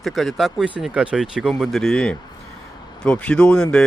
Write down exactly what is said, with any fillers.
때까지 닦고 있으니까 저희 직원분들이 또 비도 오는데